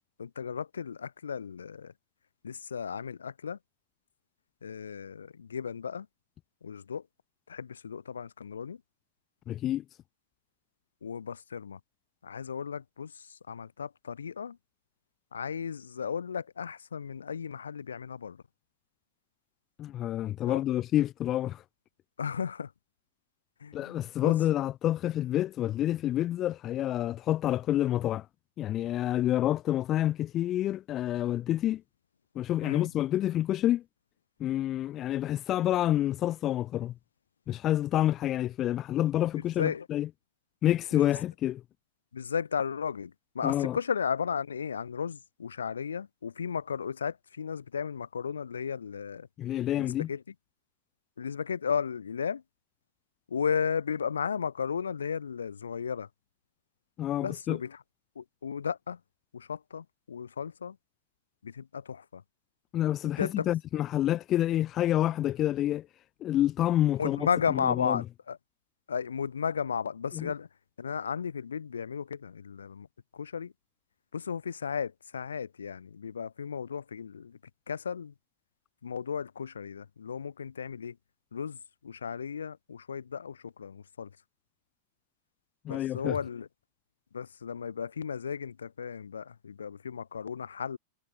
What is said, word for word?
انت جربت الاكله اللي لسه عامل اكله؟ آه، جبن بقى وصدق. تحب الصدوق طبعا اسكندراني اكيد. وبسطرمه. عايز اقول لك، بص عملتها بطريقه، عايز اقول لك احسن من اي محل بيعملها بره. آه، انت برضه شيف طول عمرك. لا بس برضه بص، على الطبخ في البيت، والدتي في البيتزا الحقيقة تحط على كل المطاعم. يعني آه، جربت مطاعم كتير آه، والدتي. بشوف يعني، بص والدتي في الكشري. مم، يعني بحسها عبارة عن صلصة ومكرونة. مش حاسس بطعم الحاجة، يعني في محلات بره في مش الكشري زي بحسها ايه، ميكس مش واحد كده. مش زي بتاع الراجل. ما اصل اه. الكشري عباره عن ايه؟ عن رز وشعريه وفي مكرونه. ساعات في ناس بتعمل مكرونه اللي هي ال- الإقلام دي. الاسباجيتي. الاسباجيتي، اه الاقلام. وبيبقى معاها مكرونه اللي هي الصغيره. اه بس. بس وبيتح... و- ودقه وشطه وصلصه. بتبقى تحفه. لا بس بحس انت بتاعت المحلات كده ايه، حاجة واحدة كده اللي هي الطعم متناسق مدمجه مع مع بعض. بعضه. أي مدمجه مع بعض بس قال- يعني انا عندي في البيت بيعملوا كده ال- الكشري. بص، هو في ساعات ساعات يعني بيبقى في موضوع في ال- في الكسل. في موضوع الكشري ده اللي هو ممكن تعمل ايه؟ رز وشعريه وشويه دقه وشكرا والصلصه. بس ايوه هو فعلا. ال... بس لما يبقى في مزاج، انت فاهم بقى، يبقى في مكرونه حل.